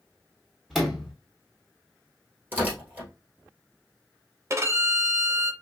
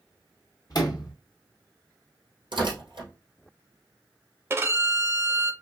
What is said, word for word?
(no speech)